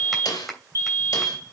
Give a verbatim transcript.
(no speech)